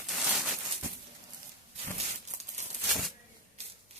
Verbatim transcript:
(no speech)